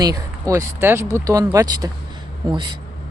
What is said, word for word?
Ось теж бутон, бачите? Ось.